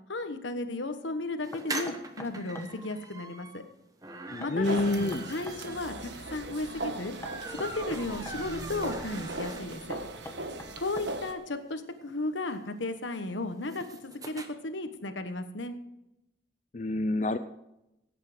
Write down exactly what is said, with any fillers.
半日陰で様子を見るだけでもトラブルを防ぎやすくなります。またですね、最初はたくさん植えすぎず、育てる量を絞ると管理しやすいです。こういったちょっとした工夫が家庭菜園を長く続けるコツにつながりますね。うーん、なる